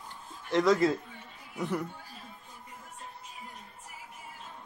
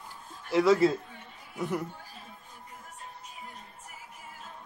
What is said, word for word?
Hey, look at it.